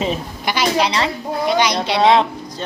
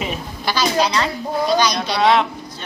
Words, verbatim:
Kakain ka nun? Kakain ka nun?